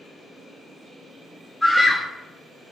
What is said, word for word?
(no speech)